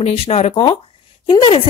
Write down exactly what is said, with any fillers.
காம்பினேஷனா இருக்கும். இந்த ரெசிபி